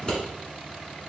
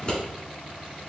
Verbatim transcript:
(no speech)